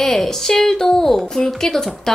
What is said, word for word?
실도 굵기도 적당히